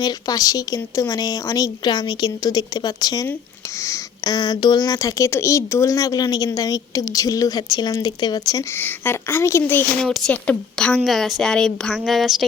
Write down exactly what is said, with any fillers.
এর পাশেই কিন্তু মানে অনেক গ্রামে কিন্তু দেখতে পাচ্ছেন দোলনা থাকে। তো এই দোলনাগুলো নিয়ে কিন্তু আমি একটু ঝুল্লু খাচ্ছিলাম দেখতে পাচ্ছেন। আর আমি কিন্তু এখানে উঠছি একটা ভাঙ্গা গাছে। আর এই ভাঙ্গা গাছটা